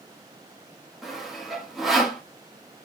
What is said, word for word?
(no speech)